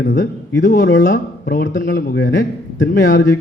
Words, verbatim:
ഇതുപോലുള്ള പ്രവർത്തനങ്ങൾ മുഖേന തിന്മ ആർജിക്കുന്ന